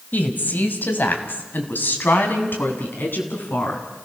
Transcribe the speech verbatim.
He had seized his axe and was striding toward the edge of the farm.